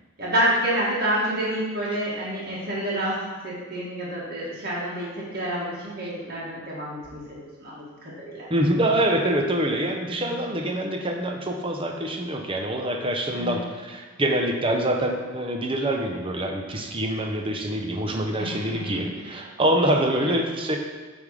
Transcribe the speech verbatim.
Ya, ben genelde daha önce deneyip, böyle, hani, ensende rahatsız hissettiğin ya da, eee, dışarıdan da iyi tepkiler almadığın şeylerden devam etmeyi seviyorsun anladığım kadarıyla. Hı hı. A, evet, evet, öyle. Yani, dışarıdan da genelde kendi çok fazla arkadaşım yok. Yani, olan arkadaşlarımdan Hımm. genellikle, hani, zaten, eee, bilirler beni, böyle, hani, pis giyinmem ya da, işte, ne bileyim, hoşuma giden Hı şeyleri hı. giyerim. Onlar da, böyle, şey